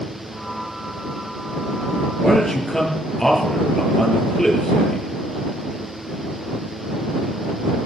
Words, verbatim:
Why don't you come oftener up on the cliffs, Eddie?